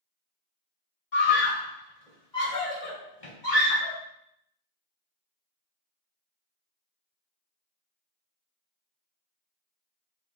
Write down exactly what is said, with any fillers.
(no speech)